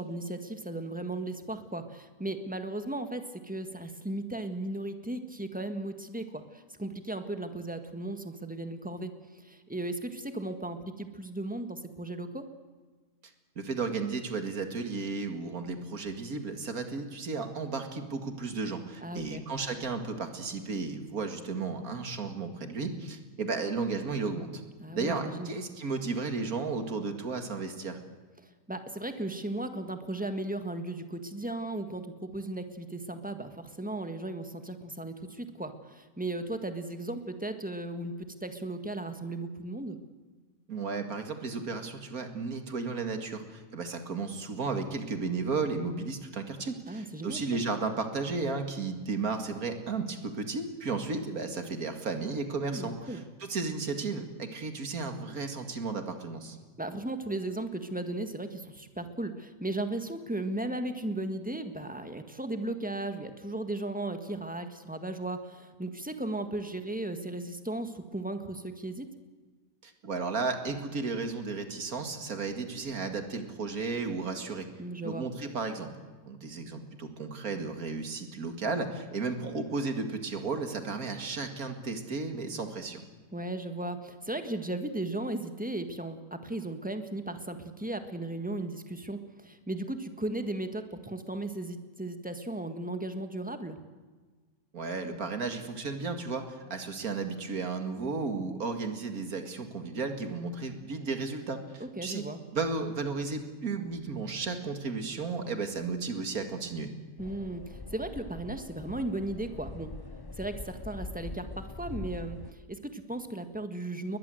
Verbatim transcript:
d'initiative, ça donne vraiment de l'espoir, quoi. Mais malheureusement, en fait, c'est que ça reste limité à une minorité qui est quand même motivée, quoi. C'est compliqué un peu de l'imposer à tout le monde sans que ça devienne une corvée. Et euh, est-ce que tu sais comment on peut impliquer plus de monde dans ces projets locaux? Le fait d'organiser, tu vois, des ateliers ou rendre les projets visibles, ça va t'aider, tu sais, à embarquer beaucoup plus de gens. Ah, Et ok. quand chacun peut participer et voit justement un changement près de lui, eh ben, l'engagement, il augmente. Ah oui, D'ailleurs, j'imagine. qu'est-ce qui motiverait les gens autour de toi à s'investir? Bah, c'est vrai que chez moi, quand un projet améliore un lieu du quotidien ou quand on propose une activité sympa, bah forcément, les gens ils vont se sentir concernés tout de suite, quoi. Mais euh, toi, tu as des exemples peut-être euh, où une petite action locale a rassemblé beaucoup de monde? Ouais, par exemple, les opérations, tu vois, nettoyons la nature. Eh ben, ça commence souvent avec quelques bénévoles et mobilise tout un quartier. Ah, c'est T'as génial aussi les ça. jardins partagés, hein, qui démarrent, c'est vrai, un petit peu petits, puis ensuite, eh ben, ça fédère familles et commerçants. Hmm, cool. Toutes ces initiatives, elles créent, tu sais, un vrai sentiment d'appartenance. Bah, franchement, tous les exemples que tu m'as donnés, c'est vrai qu'ils sont super cool. Mais j'ai l'impression que même avec une bonne idée, bah, il y a toujours des blocages, il y a toujours des gens euh, qui râlent, qui sont rabat-joie. Donc tu sais comment un peu gérer euh, ces résistances ou convaincre ceux qui hésitent? Ou alors là, écouter les raisons des réticences, ça va aider, tu sais, à adapter le projet ou rassurer. Hmm, je Donc vois. montrer par exemple, donc des exemples plutôt concrets de réussite locale, et même proposer de petits rôles, ça permet à chacun de tester, mais sans pression. Ouais, je vois. C'est vrai que j'ai déjà vu des gens hésiter et puis en- après, ils ont quand même fini par s'impliquer après une réunion, une discussion. Mais du coup, tu connais des méthodes pour transformer ces, hési- ces hésitations en engagement durable? Ouais, le parrainage, il fonctionne bien, tu vois. Associer un habitué à un nouveau ou organiser des actions conviviales qui vont montrer vite des résultats. Ok, Tu je sais, vois. va- valoriser publiquement chaque contribution, eh ben, ça motive aussi à continuer. Hmm. C'est vrai que le parrainage, c'est vraiment une bonne idée, quoi. Bon, c'est vrai que certains restent à l'écart parfois, mais euh, est-ce que tu penses que la peur du jugement